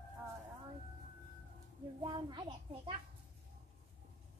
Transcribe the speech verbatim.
Trời ơi, vườn rau nãy đẹp thiệt á.